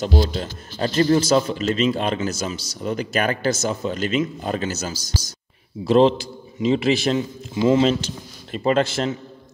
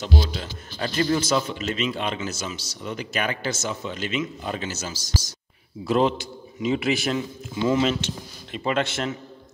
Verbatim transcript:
about attributes of living organisms, அதாவது characters of living organisms. Growth, nutrition, movement, reproduction,